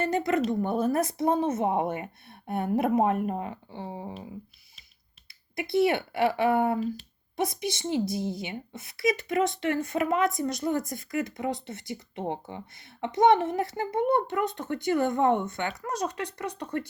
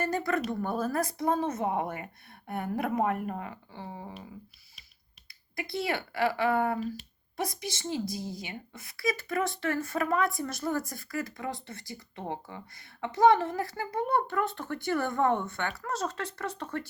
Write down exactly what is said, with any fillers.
не продумали, не спланували нормально такі поспішні дії, вкид просто інформації, можливо, це вкид просто в TikTok. А плану в них не було, просто хотіли вау-ефект. Може, хтось просто хотів